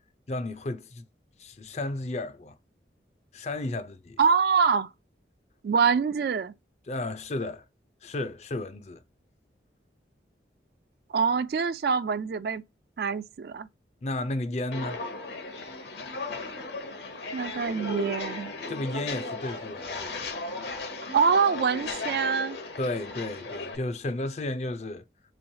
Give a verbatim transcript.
让你会自己扇自己耳光，扇一下自己。哦，蚊子。啊，是的，是是蚊子。哦，就是说蚊子被拍死了。那那个烟呢？那个烟。这个烟也是对付蚊子的。哦，蚊香。对对对，就整个事件就是